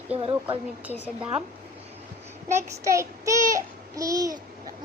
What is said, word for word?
ఎవరో ఒకరి మీద చేసేద్దాం. నెక్స్ట్ అయితే ప్లీజ్